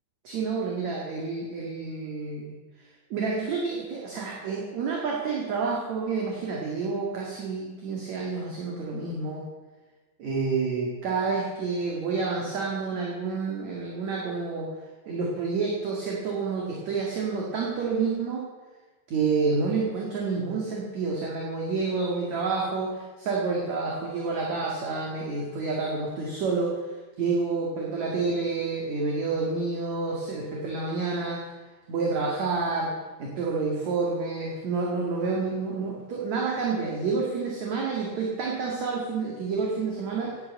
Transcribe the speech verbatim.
Sí, no, mira, el, el- mira, yo creo que, que, o sea, eh, una parte del trabajo, mira, imagínate, llevo casi quince años haciéndote lo mismo. Eh, cada vez que voy avanzando en algún, en alguna como en los proyectos, ¿cierto? Como que estoy haciendo tanto lo mismo que no le encuentro ningún sentido. O sea, anda como llego, hago mi trabajo, salgo del trabajo, llego a la casa, me- estoy acá como estoy solo, llego, prendo la tele, eh, me quedo dormido, se despierto en la mañana, voy a trabajar, entrego los informes, no, no, no veo ni- no- no- to- nada cambia. Y llego el fin de semana y estoy tan cansado el fin de- que llego el fin de semana